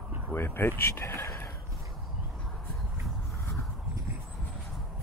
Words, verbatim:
We're pitched.